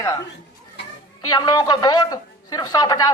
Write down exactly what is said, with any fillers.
कि हम लोगों को वोट सिर्फ सौ पचास